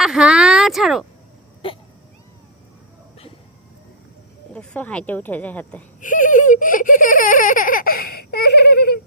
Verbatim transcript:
হ্যাঁ ছাড়ো, দেখছো হাইটে উঠে যায় হাতে।